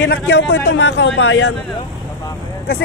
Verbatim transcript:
Kinakyaw ko ito mga kaubayan.